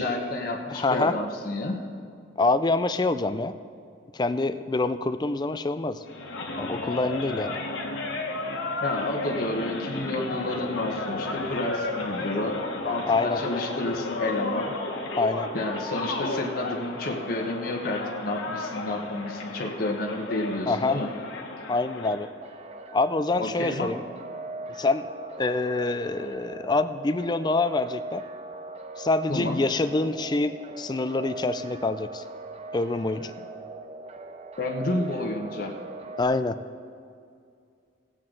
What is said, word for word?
Şarkıdan yapmış bir adamsın ya. Abi ama şey olacağım ya. Kendi büromu kurduğum zaman şey olmaz. Yani okulda elim değil yani. Ha, o da doğru. iki milyon doların var sonuçta. Kurarsın bir büro. Altında çalıştırırsın eleman. Aynen. Yani sonuçta senin adının çok bir önemi yok artık. Ne yapmışsın, ne yapmışsın çok da önemli değil diyorsun. Aha. Değil mi? Aynen abi. Abi o zaman okay. Şöyle sorayım. Sen ee, abi bir milyon dolar verecekler. Sadece tamam. Yaşadığın şehir sınırları içerisinde kalacaksın. Ömrün boyunca. Ömrün boyunca. Aynen.